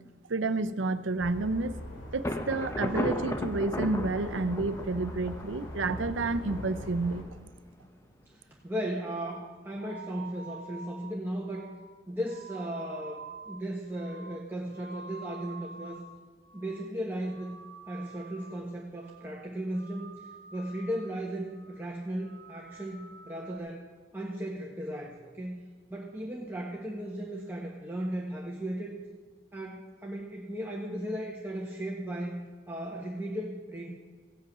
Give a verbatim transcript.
Freedom is not the randomness, it's the ability to reason well and live deliberately rather than impulsively. Well, uh, I might sound philosoph- philosophical now, but this uh, this uh, uh, construct or this argument of yours basically aligns with Aristotle's concept of practical wisdom, where freedom lies in rational action rather than unchecked desires. Okay, but even practical wisdom is kind of learned and habituated, and I mean, it me I mean to say that it's kind of shaped by uh, repeated re-